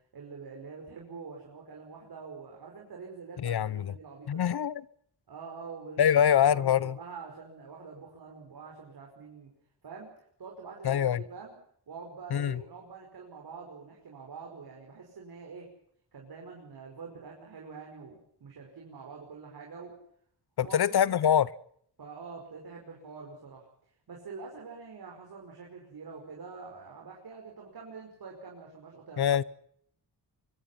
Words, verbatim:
اللي اللي هي بتحبه عشان هو كلم واحده، وعارف انت ريلز اللي هي ايه يا بتاعت عم الممثلين ده؟ العبيطه دي. اه اه، ايوه ايوه، عارف واللي الحوار ده. بقها عشان واحده تبخ نار من بقها عشان مش عارف مين، فاهم؟ تقعد تبعت لي الحاجات ايوه دي، ايوه. فاهم؟ واقعد بقى ايه، امم. ونقعد بقى نتكلم مع بعض ونحكي مع بعض، ويعني بحس ان هي ايه، كانت دايما الفايب بتاعتنا حلوه يعني، ومشاركين مع بعض كل حاجه و... فابتديت تحب الحوار. فاه ابتديت احب الحوار بصراحه. بس للاسف يعني حصل مشاكل كتيره وكده. بحكي لك، طب كمل انت، طيب كمل عشان مبقاش قاطعك. ماشي.